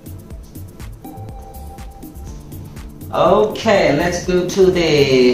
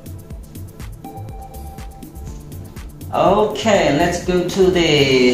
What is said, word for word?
Okay, let's go to the